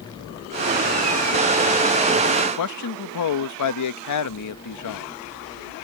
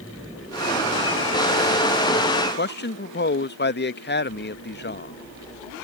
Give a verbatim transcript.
Question proposed by the Academy of Dijon.